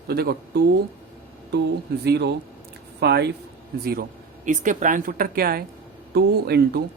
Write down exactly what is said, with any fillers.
तो देखो to to zero five zero, इसके प्राइम फैक्टर क्या है, टू इंटू